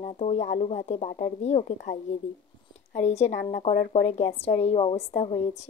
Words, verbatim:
না, তো ওই আলু ভাতে বাটার দিয়ে ওকে খাইয়ে দিই। আর এই যে রান্না করার পরে গ্যাসটার এই অবস্থা হয়েছে।